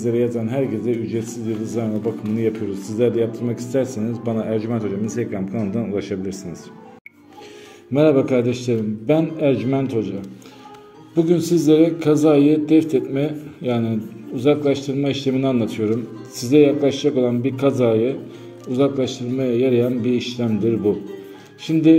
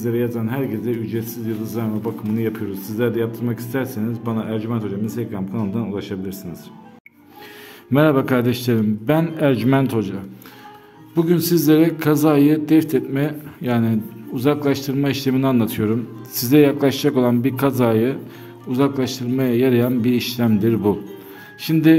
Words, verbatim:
Yazan herkese ücretsiz yıldızlarla bakımını yapıyoruz. Sizler de yaptırmak isterseniz bana Ercüment Hoca'nın Instagram kanalından ulaşabilirsiniz. Merhaba kardeşlerim, ben Ercüment Hoca. Bugün sizlere kazayı defnetme, yani uzaklaştırma işlemini anlatıyorum. Size yaklaşacak olan bir kazayı uzaklaştırmaya yarayan bir işlemdir bu. Şimdi